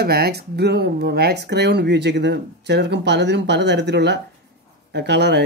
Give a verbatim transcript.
Wax wax crayon ഉപയോഗിച്ചേക്കുന്നത് ചിലർക്കും പലതിനും പലതരത്തിലുള്ള കളറായിരിക്കും.